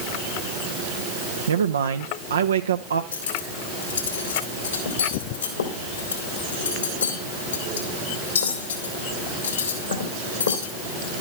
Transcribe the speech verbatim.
Never mind. I wake up... Uh,